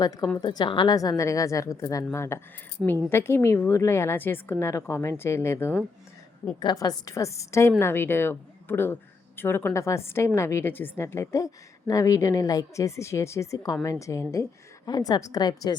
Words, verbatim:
బతుకమ్మతో చాలా సందడిగా జరుగుతుంది అన్నమాట. మీ ఇంతకీ మీ ఊర్లో ఎలా చేసుకున్నారో కామెంట్ చేయలేదు. ఇంకా ఫస్ట్ ఫస్ట్ టైం నా వీడియో ఎప్పుడు చూడకుండా ఫస్ట్ టైం నా వీడియో చూసినట్లయితే నా వీడియోని లైక్ చేసి షేర్ చేసి కామెంట్ చేయండి అండ్ సబ్స్క్రైబ్ చేసి